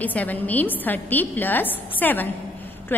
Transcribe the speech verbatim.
thirty-seven means thirty plus seven.